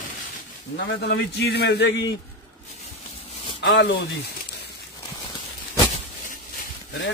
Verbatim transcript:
नवे तो नवी चीज मिल जाएगी। आ लो जी।